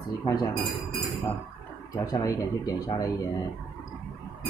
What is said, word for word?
仔细看一下啊，啊，调下来一点就点下来一点。